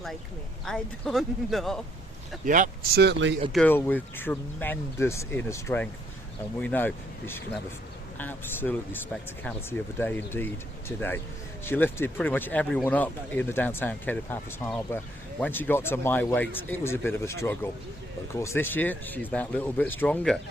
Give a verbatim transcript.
like me. I don't know. Yep, certainly a girl with tremendous inner strength, and we know she can have an absolutely spectacality of a day indeed today. She lifted pretty much everyone up in the downtown Cape Paphos Harbour. When she got to my weight, it was a bit of a struggle. But of course this year, she's that little bit stronger.